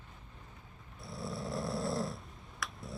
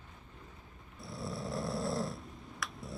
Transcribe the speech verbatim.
(no speech)